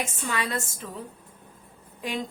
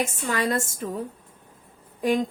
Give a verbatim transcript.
x minus two into